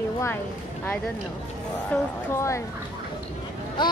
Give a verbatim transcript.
Why? I don't know. So tall.